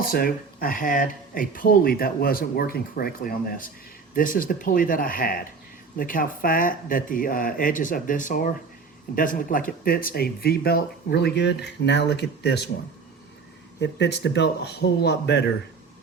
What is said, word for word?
Also, I had a pulley that wasn't working correctly on this. This is the pulley that I had. Look how fat that the uh, edges of this are. It doesn't look like it fits a V-belt really good. Now look at this one. It fits the belt a whole lot better